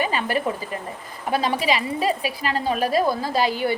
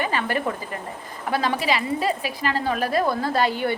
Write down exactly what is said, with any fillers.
Number കൊടുത്തിട്ടുണ്ട്. അപ്പം നമുക്ക് രണ്ട് സെക്ഷനാണെന്നുള്ളത്. ഒന്ന് ദാ ഈ ഒരു